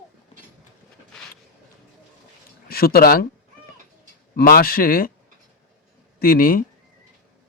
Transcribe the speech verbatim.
সুতরাং মাসে তিনি